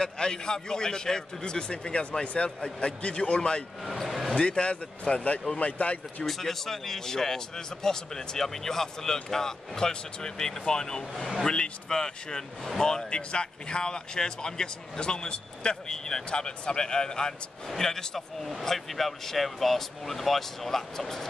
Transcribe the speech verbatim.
I, you will not have to do the same thing as myself. I, I give you all my data, that, like all my tags that you will so get. So there's certainly on, a share, so there's the possibility. I mean, you have to look yeah. at closer to it being the final released version yeah, on yeah. exactly how that shares, but I'm guessing as long as, definitely, you know, tablet to tablet, and, and you know, this stuff will hopefully be able to share with our smaller devices or laptops.